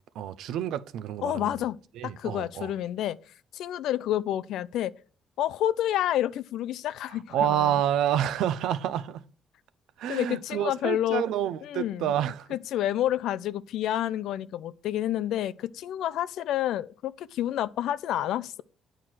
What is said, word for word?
어, 주름 같은 그런 거 어, 말하는 맞아. 딱 거지. 어, 그거야, 어. 주름인데, 친구들이 그걸 보고 걔한테, 어, 호두야! 이렇게 부르기 시작하는 거야. 와, 근데 그 그거 친구가 살짝 별로, 너무 음, 못됐다. 그치, 외모를 가지고 비하하는 거니까 못되긴 했는데, 그 친구가 사실은 그렇게 기분 나빠하진 않았어.